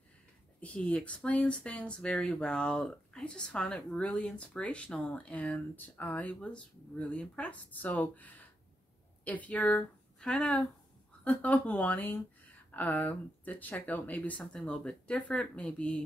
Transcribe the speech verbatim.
He explains things very well. I just found it really inspirational, and I was really impressed. So if you're kind of wanting um, to check out maybe something a little bit different, maybe